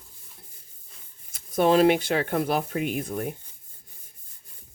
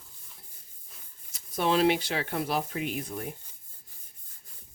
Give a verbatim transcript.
So I want to make sure it comes off pretty easily.